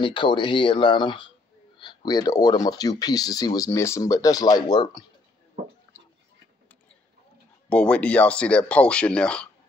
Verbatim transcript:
coated headliner. We had to order him a few pieces he was missing, but that's light work. Boy, wait till y'all see that Porsche now.